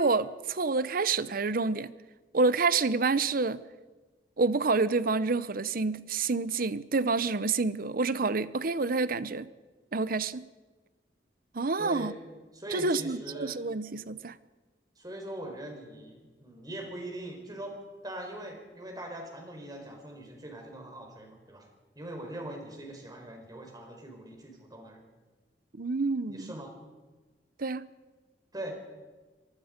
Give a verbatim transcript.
我错误的开始才是重点。我的开始一般是我不考虑对方任何的心心境，对方是什么性格，我只考虑 OK，我对他有感觉，然后开始。哦，对，所以这就是这就其实是问题所在。所以说，我觉得你，嗯你也不一定，就说，当然，因为因为大家传统意义上讲说女生追男生都很好追嘛，对吧？因为我认为你是一个喜欢一个人，你就会常常的去努力去主动的人，你是嗯，吗？对啊。对，